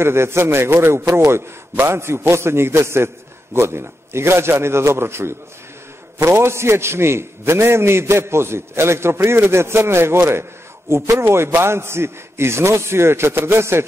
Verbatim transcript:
Crne Gore u prvoj banci u posljednjih deset godina. I građani da dobro čuju. Prosječni dnevni depozit Elektroprivrede Crne Gore u prvoj banci iznosio je četrdeset